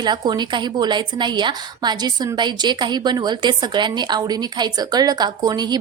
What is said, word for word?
कोणी काही बोलायचं नाहीये. माझी सुनबाई जे काही बनवल ते सगळ्यांनी आवडीने खायचं, कळलं का? कोणीही